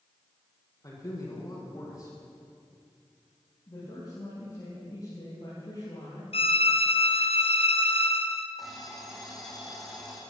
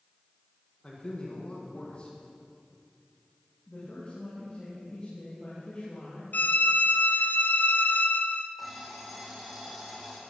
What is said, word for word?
I'm feeling a lot worse. The first one you take each day by fish wire.